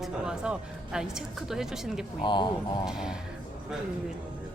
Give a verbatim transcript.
들어와서 아, 이 체크도 해주시는 게 보이고 어, 어, 어. 그